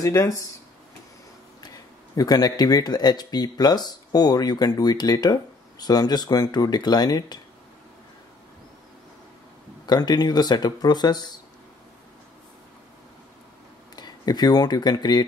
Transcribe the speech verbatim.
residence. You can activate the H P plus, or you can do it later. So I'm just going to decline it. Continue the setup process. If you want, you can create